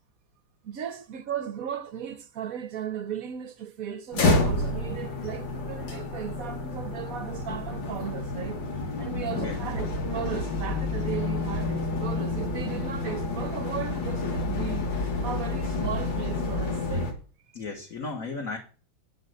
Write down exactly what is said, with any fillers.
Just because growth needs courage and the willingness to fail, so they also needed, like you can take for examples of them are the startup founders, right? And we also had explorers. Back in the day, we had explorers. If they did not explore the world, this would be a very small place for us, right? Yes, you know, even I